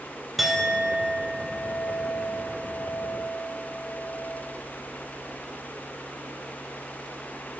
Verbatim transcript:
(no speech)